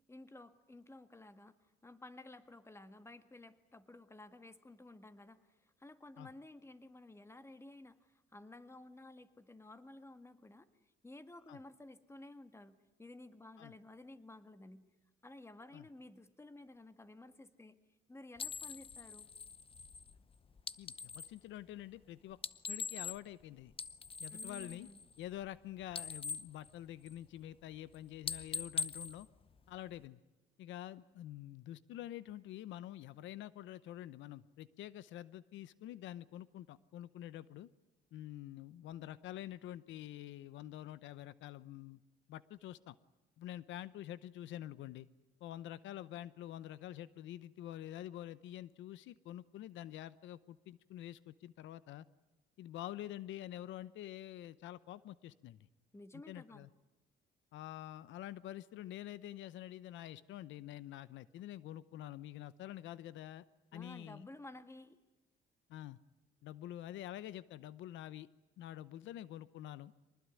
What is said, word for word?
ఇంట్లో ఇంట్లో ఒకలాగా, పండగలప్పుడు ఒకలాగా, బయటకి వెళ్ళేటప్పుడు ఒకలాగా వేసుకుంటూ ఉంటాం కదా! అలా అవును. కొంతమంది ఏంటి అంటే మనం ఎలా రెడీ అయినా, అందంగా ఉన్నా లేకపోతే నార్మల్‌గా ఉన్నా కూడా ఏదో ఒక అవును. విమర్శలు ఇస్తూనే ఉంటారు. ఇది నీకు అవును. బాగాలేదు, అది నీకు బాగాలేదని. అలా ఎవరైనా అవును. మీ దుస్తుల మీద గనక విమర్శిస్తే మీరు ఎలా స్పందిస్తారు? ఈ విమర్శించడం అంటేనండి ప్రతి ఒక్కడికి అలవాటైపోయింది. ఎదుటి వాళ్ళని హ్మ్. ఏదో రకంగా హ్మ్, బట్టల దగ్గర నుంచి మిగతా ఏ పని చేసినా ఏదో ఒకటి అంటుండడం అలవాటైపోయింది. ఇక హ్మ్, దుస్తులు అనేటువంటివి మనం ఎవరైనా కూడా చూడండి మనం ప్రత్యేక శ్రద్ధ తీసుకొని దాన్ని కొనుక్కుంటాం. కొనుక్కునేటప్పుడు హ్మ్, వంద రకాలైనటువంటి వంద, నూట యాభై రకాల హ్మ్, బట్టలు చూస్తాం. ఇప్పుడు నేను ప్యాంటు, షర్ట్ చూసాననుకోండి. ఓ వంద రకాల ప్యాంట్లు, వంద రకాల షర్టులు ఇది ఇది బాగోలేదు, అది బాగోలేదు తీయని చూసి కొనుక్కొని దాన్ని జాగ్రత్తగా కుట్టించుకొని వేసుకొచ్చిన తర్వాత ఇది బాగోలేదండి అని ఎవరో అంటే చాలా కోపమొచ్చేస్తుందండి. నిజమే అంతేనంటారు కదా! కదా! ఆహ్, అలాంటి పరిస్థితిలో నేనైతే ఏం చేస్తానంటే ఇది నా ఇష్టం అండి. నేను నాకు నచ్చింది నేను కొనుక్కున్నాను. మీకు నచ్చాలని కాదు కదా! ఆ! అని డబ్బులు మనవి. ఆ! డబ్బులు అదే అలాగే చెప్తా. డబ్బులు నావి. నా డబ్బులతో నేను కొనుక్కున్నాను.